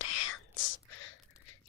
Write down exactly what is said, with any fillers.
dance.